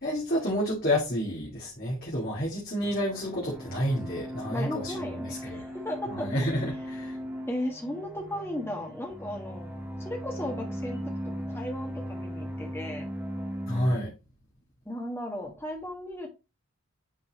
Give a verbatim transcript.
平日だともうちょっと安いですね。けどまあ平日にライブすることってないんで、ないかもしれないんですけど。えー、そんな高いんだ。なんかあのそれこそ学生の時とか台湾とか見に行ってて、はい。なんだろう、台湾見る